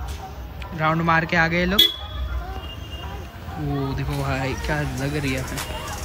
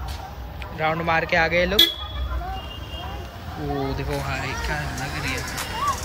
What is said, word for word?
Round मार के आ गए लोग। वो देखो भाई क्या लग रही है।